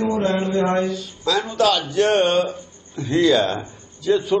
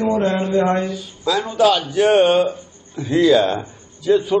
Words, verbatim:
ਰਹਿਣ ਵਿਹਾਈ ਮੈਨੂੰ ਤਾਂ ਅੱਜ ਹੀ ਹੈ ਜੇ